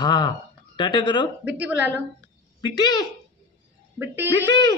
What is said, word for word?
हाँ टाटा करो। बिट्टी बुला लो। बिट्टी बिट्टी बिट्टी